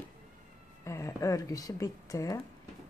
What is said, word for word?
e, örgüsü bitti.